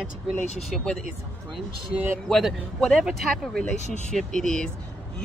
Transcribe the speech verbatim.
Relationship, whether it's a friendship, whether whatever type of relationship it is,